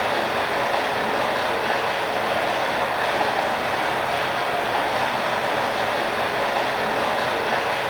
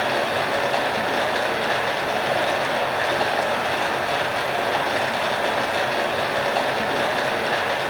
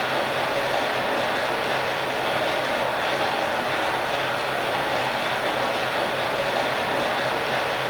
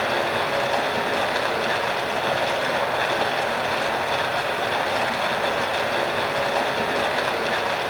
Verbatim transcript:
(no speech)